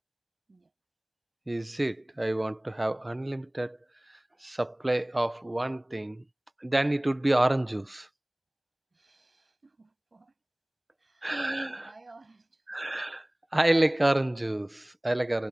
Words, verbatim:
Yeah. Is it? I want to have unlimited supply of one thing. Then it would be orange juice. What? Why orange juice? I like orange juice. I like orange.